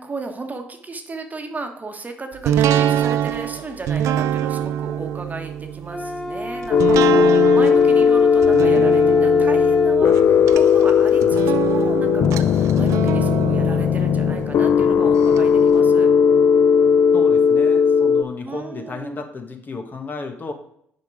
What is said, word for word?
こうね、ほんとお聞きしてると、今こう生活が充実されてらっしゃるんじゃないかなっていうのをすごくお伺いできますね。なんか前向きにいろいろとなんかやられてて、大変なわというのがありつつも、なんか前向きにすごくやられてるんじゃないかなっていうのがお伺いできます。そうですね。その日本で大変だった時期を考えると、